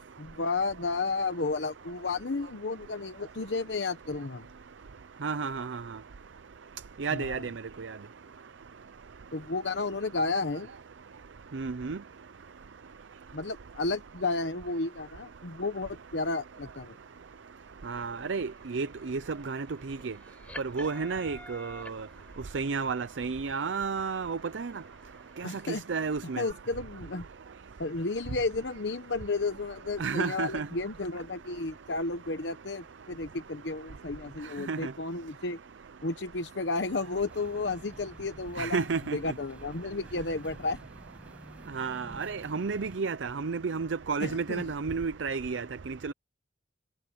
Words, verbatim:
वादा वो वाला वादा वो उनका नहीं, वो तुझे पे याद करूँगा। हाँ हाँ हाँ हाँ हाँ याद है याद है मेरे को याद है। तो वो गाना उन्होंने गाया है। हम्म हम्म मतलब अलग गाया है वो, ये गाना वो बहुत प्यारा लगता है। हाँ अरे ये तो ये सब गाने तो ठीक है, पर वो है ना एक वो सैया वाला सैया, वो पता है ना कैसा खींचता है उसमें। उसके तो रील भी आई थी ना, मीम बन रहे थे उसमें, सैया वाला गेम चल रहा था कि चार लोग बैठ जाते हैं फिर एक एक करके वो सैया से बोलते हैं कौन ऊंचे ऊंची पिच पे गाएगा, वो तो वो हंसी चलती है। तो वो वाला देखा था हमने भी किया था एक बार ट्राई। हाँ अरे हमने भी किया था, हमने भी हम जब कॉलेज में थे ना तो हमने भी ट्राई किया था कि नहीं चलो